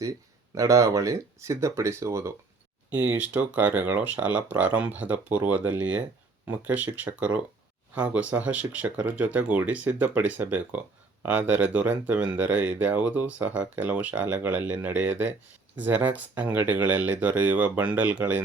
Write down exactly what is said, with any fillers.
ವ್ಯಕ್ತಿ ನಡಾವಳಿ ಸಿದ್ಧಪಡಿಸುವುದು. ಈ ಇಷ್ಟೋ ಕಾರ್ಯಗಳು ಶಾಲಾ ಪ್ರಾರಂಭದ ಪೂರ್ವದಲ್ಲಿಯೇ ಮುಖ್ಯ ಶಿಕ್ಷಕರು ಹಾಗೂ ಸಹ ಶಿಕ್ಷಕರು ಜೊತೆಗೂಡಿ ಸಿದ್ಧಪಡಿಸಬೇಕು. ಆದರೆ ದುರಂತವೆಂದರೆ ಇದ್ಯಾವುದೂ ಸಹ ಕೆಲವು ಶಾಲೆಗಳಲ್ಲಿ ನಡೆಯದೆ ಜೆರಾಕ್ಸ್ ಅಂಗಡಿಗಳಲ್ಲಿ ದೊರೆಯುವ ಬಂಡಲ್ಗಳಿಂದ